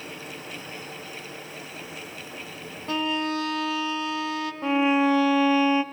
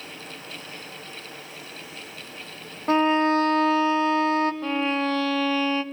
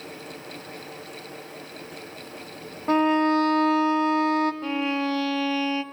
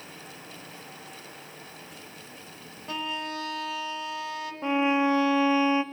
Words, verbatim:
(no speech)